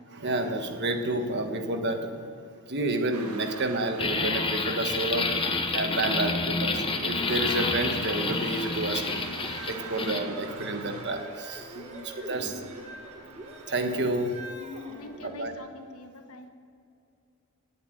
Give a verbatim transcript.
Yeah, that's great too. Uh, before that, see, even next time I'll be better prefer the solo and plan that because if there is a friend, then it will be easy to us to explore the experience that plan. So that's thank you. Thank you. Bye Nice bye. talking to you. Bye bye.